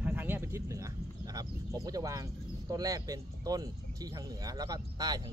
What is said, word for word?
ทางทางนี้เป็นทิศเหนือนะครับผมก็จะวางต้นแรกเป็นต้นที่ทางเหนือแล้วก็ใต้ทาง